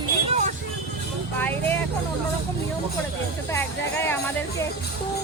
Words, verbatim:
বাইরে এখন অন্যরকম নিয়ম করে দিয়েছে, তো এক জায়গায় আমাদেরকে একটু